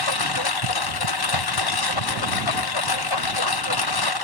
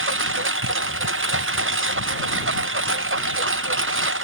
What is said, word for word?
(no speech)